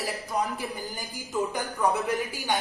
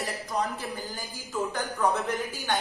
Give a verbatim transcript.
electron के मिलने की टोटल प्रोबेबिलिटी